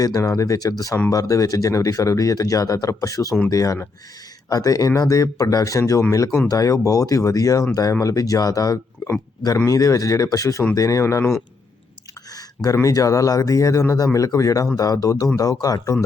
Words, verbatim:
ਦਿਨਾਂ ਦੇ ਵਿੱਚ ਦਸੰਬਰ ਦੇ ਵਿੱਚ ਜਨਵਰੀ ਫਰਵਰੀ ਵਿੱਚ ਜ਼ਿਆਦਾਤਰ ਪਸ਼ੂ ਸੂੰਦੇ ਹਨ ਅਤੇ ਇਹਨਾਂ ਦੇ ਪ੍ਰੋਡਕਸ਼ਨ ਜੋ ਮਿਲਕ ਹੁੰਦਾ ਹੈ ਉਹ ਬਹੁਤ ਹੀ ਵਧੀਆ ਹੁੰਦਾ ਹੈ। ਮਤਲਬ ਵੀ ਜ਼ਿਆਦਾ ਗਰਮੀ ਦੇ ਵਿੱਚ ਜਿਹੜੇ ਪਸ਼ੂ ਸੂੰਦੇ ਨੇ ਉਹਨਾਂ ਨੂੰ ਗਰਮੀ ਜ਼ਿਆਦਾ ਲੱਗਦੀ ਹੈ ਅਤੇ ਉਹਨਾਂ ਦਾ ਮਿਲਕ ਜਿਹੜਾ ਹੁੰਦਾ ਦੁੱਧ ਹੁੰਦਾ ਉਹ ਘੱਟ ਹੁੰਦਾ।